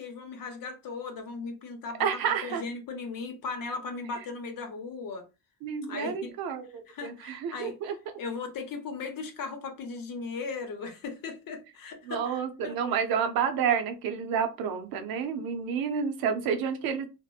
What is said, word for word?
eles vão me rasgar toda, vão me pintar, botar papel higiênico em mim, panela para me bater no meio da rua. Aí, Misericórdia. aí eu vou ter que ir pro meio dos carros para pedir dinheiro. Nossa, não, mas é uma baderna que eles aprontam, né? Menina do céu, não sei de onde que eles